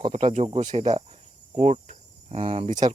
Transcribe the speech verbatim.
কতটা যোগ্য সেটা কোর্ট বিচার